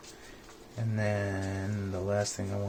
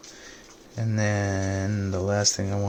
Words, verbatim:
And then the last thing I want